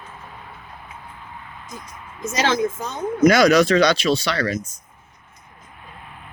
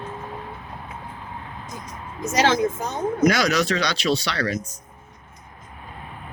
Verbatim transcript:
Is that on your phone? Or? No, those are actual sirens.